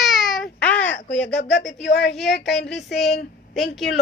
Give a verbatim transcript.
Ah, Kuya Gab Gab, if you are here, kindly sing, thank you, Lord.